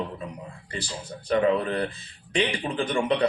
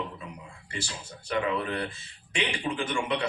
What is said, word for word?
நம்ம பேசுவோம் sir. Sir ஒரு டேட் கொடுக்கறது ரொம்ப